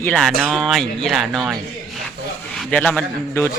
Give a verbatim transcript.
อีหลาน้อยอีหลาน้อยเดี๋ยวเรามาดู